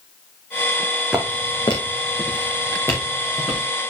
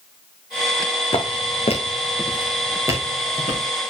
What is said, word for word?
(no speech)